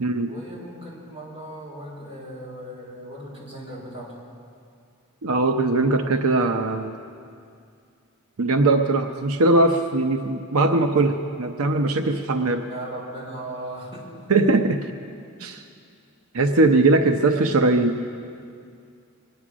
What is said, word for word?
إمم. آه، وجبة البرجر كده، كده جامدة أوي بصراحة، بس المشكلة بقى في يعني في بعد ما آكلها، يعني بتعمل مشاكل في الحمام. تحس بييجي لك إسهال في الشرايين.